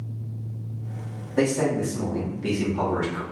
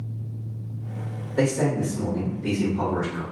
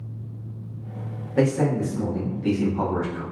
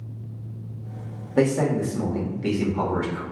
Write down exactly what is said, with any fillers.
They sang this morning, these impoverished